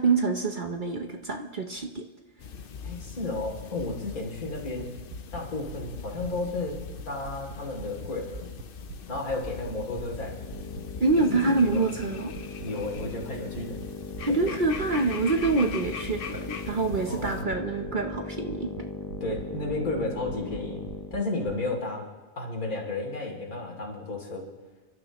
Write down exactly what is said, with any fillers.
槟城市场那边有一个站，就起点。哎，是哦，我之前去那边，大部分好像都是搭他们的贵人，然后还有给那个摩托车载。哎，你有搭他的摩托车哦？有，我以前陪你去的。很可怕的，我是跟我姐去的，然后我也是搭贵人，那个贵人好便宜。对，那边贵人超级便宜，但是你们没有搭啊？你们两个人应该也没办法搭摩托车。